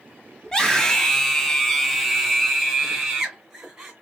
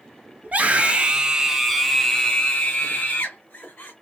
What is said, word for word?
(no speech)